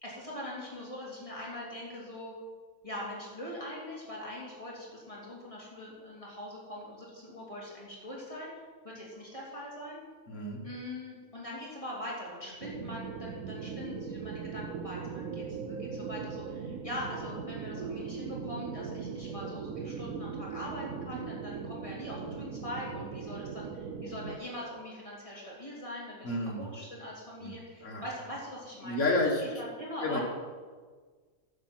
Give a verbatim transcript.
Es ist aber dann nicht nur so, dass ich mir einmal denke so: „Ja, Mensch, blöd eigentlich, weil eigentlich wollte ich, bis mein Sohn von der Schule, äh, nach Hause kommt um siebzehn Uhr wollte ich eigentlich durch sein.“ Wird jetzt nicht der Fall sein. Mhm. Hm, und dann geht's aber weiter. Dann spinnt mein dann dann spinnen sie meine Gedanken weiter. Dann geht's äh, geht's so weiter so: „Ja, also, wenn wir das irgendwie nicht hinbekommen, dass ich nicht mal so und so viele Stunden am Tag arbeiten kann, dann dann kommen wir ja nie auf'n grünen Zweig und wie soll das dann wie sollen wir jemals irgendwie finanziell stabil sein, wenn wir so Mhm. chaotisch sind als Familie?“ Ah. Weißt du weißt du, was ich meine? Ja, Also, ja, das ich geht ich dann immer genau. weiter.